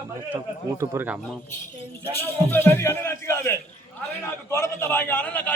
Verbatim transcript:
கூட்டு போற அம்மா